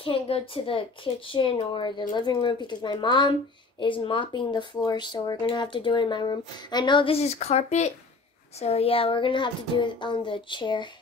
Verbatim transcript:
can't go to the kitchen or the living room because my mom is mopping the floor, so we're gonna have to do it in my room. I know this is carpet, so yeah, we're gonna have to do it on the chair.